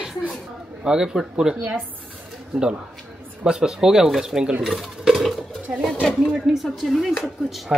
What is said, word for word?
आगे फिट पूरे यस डालो। बस बस हो गया हो गया स्प्रिंकल भी। चलिए चटनी वटनी सब चली गई सब कुछ।